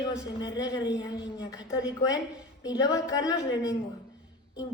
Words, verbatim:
Zen errege erregina katolikoen Biloba Karlos lehenengoa.